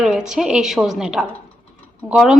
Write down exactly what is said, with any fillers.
রয়েছে এই সজনে ডাল। গরম